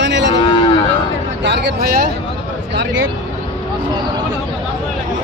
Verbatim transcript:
target ভাইয়া target